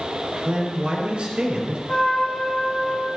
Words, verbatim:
Then why do we stand?